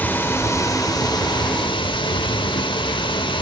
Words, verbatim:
(no speech)